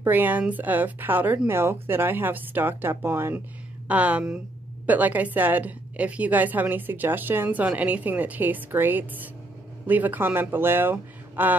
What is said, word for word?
brands of powdered milk that I have stocked up on. Um, but like I said, if you guys have any suggestions on anything that tastes great, leave a comment below. Um,